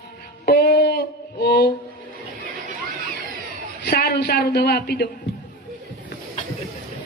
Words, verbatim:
ઓ ઓ સારું સારું દવા આપી દો.